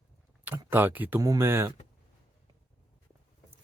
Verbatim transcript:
Так, і тому ми